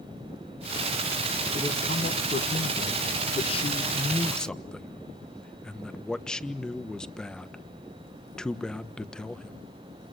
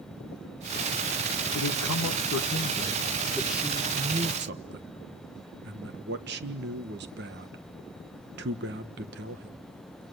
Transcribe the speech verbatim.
It had come up for him then that she knew something, and that what she knew was bad. Too bad to tell him.